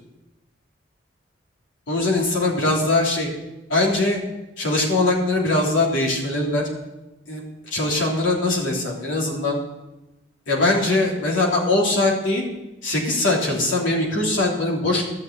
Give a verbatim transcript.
O yüzden insanlar biraz daha şey, bence çalışma olanakları biraz daha değişmeliler. Çalışanlara nasıl desem, en azından ya bence mesela ben on saat değil sekiz saat çalışsam benim iki üç saat benim boş